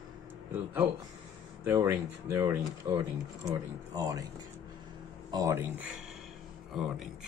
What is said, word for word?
Oh, the O-ring, the O-ring, O-ring, O-ring, O-ring, O-ring, O-ring.